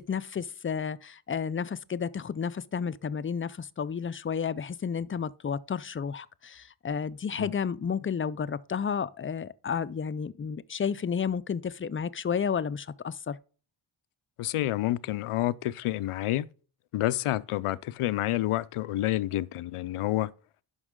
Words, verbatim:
تتنفّس آآ نَفَس كده تاخد نَفَس تعمل تمارين نَفَس طويلة شوية بحيث إن أنت ما توتّرش روحك. آآ دي إمم. حاجة ممكن لو جرّبتها آآ أ يعني م شايف إن هي ممكن تفرق معاك شوية والّا مش هتأثّر؟ بُصّي، هي ممكن آه تفرق معايا، بس هتبقى تفرق معايا لوقت قليل جدًا، لإن هو